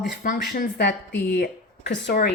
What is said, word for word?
dysfunctions that the Cosori